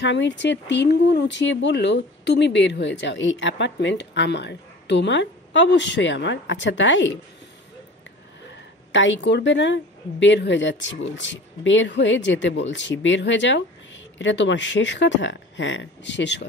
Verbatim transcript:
স্বামীর চেয়ে তিন গুণ উঁচিয়ে বলল, তুমি বের হয়ে যাও, এই অ্যাপার্টমেন্ট আমার। তোমার? অবশ্যই আমার। আচ্ছা তাই? তাই করবে না? বের হয়ে যাচ্ছি বলছি, বের হয়ে যেতে বলছি। বের হয়ে যাও। এটা তোমার শেষ কথা? হ্যাঁ, শেষ কথা।